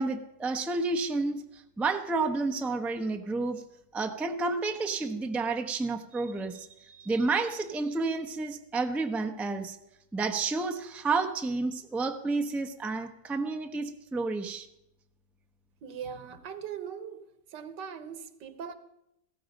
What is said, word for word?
with uh, solutions, one problem solver in a group uh, can completely shift the direction of progress. The mindset influences everyone else. That shows how teams, workplaces, and communities flourish. Yeah, and you know, sometimes people